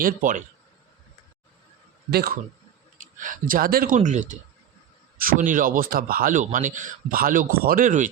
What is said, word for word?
এরপরে দেখুন, যাদের কুণ্ডলিতে শনির অবস্থা ভালো, মানে ভালো ঘরে রয়েছে,